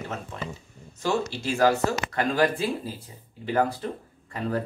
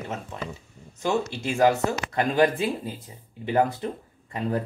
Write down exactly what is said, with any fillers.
one point. So it is also converging nature. It belongs to converging